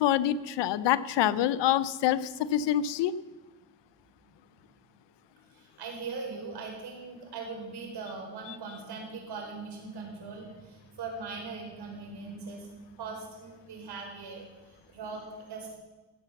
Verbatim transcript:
for the tra- that travel of self sufficiency? I hear you. I think I would be the one constantly calling mission control for minor inconveniences. Host, we have a rogue dust.